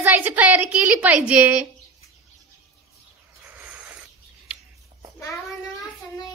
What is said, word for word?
जायची तयारी केली पाहिजे.